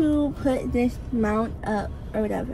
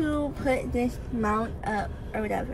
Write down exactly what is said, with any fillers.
to put this mount up or whatever.